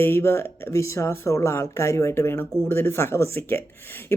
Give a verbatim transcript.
ദൈവവിശ്വാസമുള്ള ആൾക്കാരുമായിട്ട് വേണം കൂടുതൽ സഹവസിക്കാൻ.